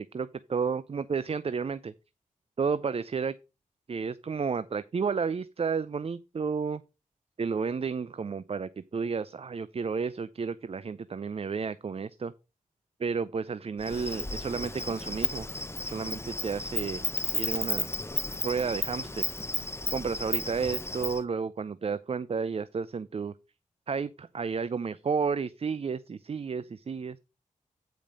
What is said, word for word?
que creo que todo, como te decía anteriormente, todo pareciera que es como atractivo a la vista, es bonito, te lo venden como para que tú digas, ah, yo quiero eso, quiero que la gente también me vea con esto, pero pues al final es solamente consumismo, solamente te hace ir en una rueda de hámster. Compras ahorita esto, luego cuando te das cuenta ya estás en tu hype, hay algo mejor y sigues y sigues y sigues.